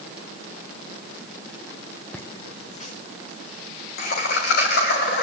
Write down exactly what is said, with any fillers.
(no speech)